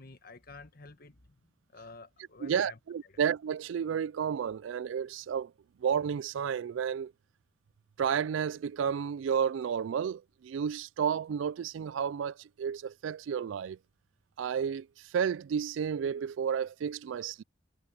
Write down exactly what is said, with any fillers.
me, I can't help it uh, when Yeah, I am tired. that's actually very common, and it's a warning sign. When tiredness become your normal, you stop noticing how much it affects your life. I felt the same way before I fixed my sleep.